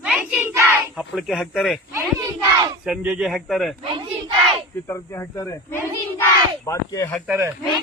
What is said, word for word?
ಹಪ್ಪಳಕ್ಕೆ ಹಾಕ್ತಾರೆ, ಸಂಡಿಗೆ ಹಾಕ್ತಾರೆ, ಕಿತ್ತರಕ್ಕೆ ಹಾಕ್ತಾರೆ, ಬಾತ್ಗೆ ಹಾಕ್ತಾರೆ.